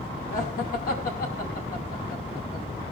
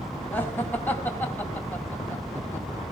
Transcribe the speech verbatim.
(no speech)